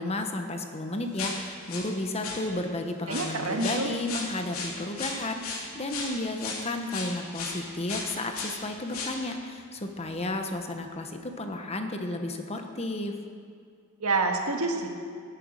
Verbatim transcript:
lima sampai sepuluh menit ya. Guru bisa tuh berbagi pengalaman pribadi, menghadapi perubahan, dan membiasakan kalimat positif saat siswa itu bertanya, supaya suasana kelas itu perlahan jadi lebih suportif. Ya, setuju sih.